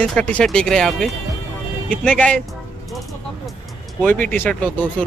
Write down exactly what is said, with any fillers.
इसका T shirt देख रहे हैं यहाँ पे, कितने का है? कोई भी टी शर्ट लो दो सौ